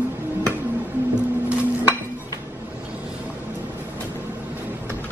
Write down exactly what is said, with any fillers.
(no speech)